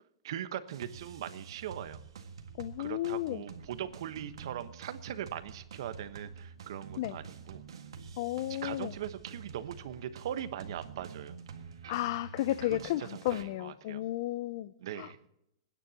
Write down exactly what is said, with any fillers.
교육 같은 게 좀 많이 쉬워요. 그렇다고 오. 보더콜리처럼 산책을 많이 시켜야 되는 그런 것도 네. 아니고 오. 가정집에서 키우기 너무 좋은 게 털이 많이 안 빠져요. 아, 그게 되게 그거 큰 진짜 장점인 것 장점이네요. 같아요. 오. 네.